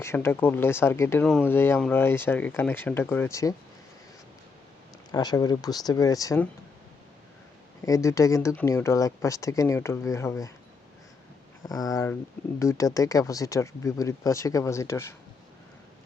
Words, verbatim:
কানেকশনটা করলে সার্কিটের অনুযায়ী আমরা এই সার্কিট কানেকশনটা করেছি। আশা করি বুঝতে পেরেছেন। এই দুইটা কিন্তু নিউট্রাল, এক পাশ থেকে নিউট্রাল বের হবে, আর দুইটাতে ক্যাপাসিটর, বিপরীত পাশে ক্যাপাসিটর।